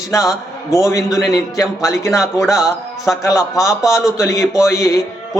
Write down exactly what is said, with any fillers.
కృష్ణ గోవిందుని నిత్యం పలికినా కూడా సకల పాపాలు తొలగిపోయి